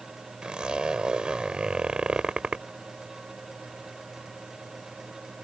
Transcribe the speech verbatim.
(no speech)